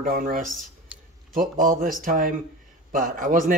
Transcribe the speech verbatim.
on Russ football this time, but I wasn't